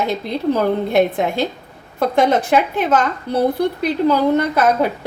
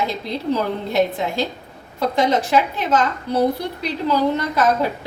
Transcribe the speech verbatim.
हे पीठ मळून घ्यायचं आहे। फक्त लक्षात ठेवा, मऊसूत पीठ मळू नका, घट्ट